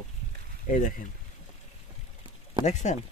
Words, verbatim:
এই দেখেন, দেখছেন?